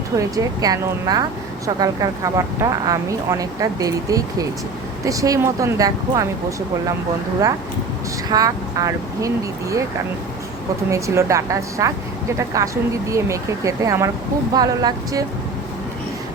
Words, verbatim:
হয়েছে, কেননা সকালকার খাবারটা আমি অনেকটা দেরিতেই খেয়েছি। তো সেই মতন দেখো আমি বসে পড়লাম বন্ধুরা শাক আর ভেন্ডি দিয়ে। কারণ প্রথমে ছিল ডাঁটার শাক, যেটা কাসুন্দি দিয়ে মেখে খেতে আমার খুব ভালো লাগছে।